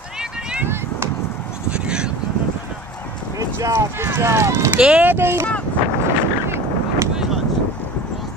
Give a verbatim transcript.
Good job, good job. Yeah, baby.